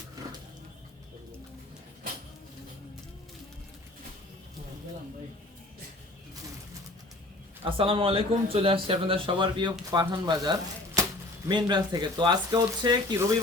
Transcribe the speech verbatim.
আসসালামু আলাইকুম, চলে আসছি আপনাদের সবার প্রিয় পাঠান বাজার মেইন ব্রাঞ্চ থেকে। তো আজকে হচ্ছে কি রবিবার।